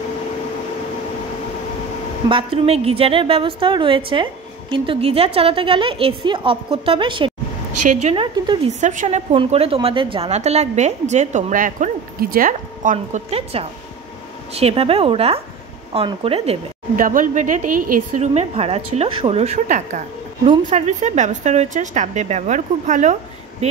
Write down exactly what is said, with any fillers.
বাথরুমে গিজারের ব্যবস্থাও রয়েছে, কিন্তু গিজার চালাতে গেলে এসি অফ করতে হবে। সেজন্য কিন্তু রিসেপশনে ফোন করে তোমাদের জানাতে লাগবে যে তোমরা এখন গিজার অন করতে চাও, সেভাবে ওরা অন করে দেবে। ডাবল বেডেড এই এসি রুমের ভাড়া ছিল ষোলোশো টাকা। রুম সার্ভিসের ব্যবস্থা রয়েছে, স্টাফদের ব্যবহার খুব ভালো।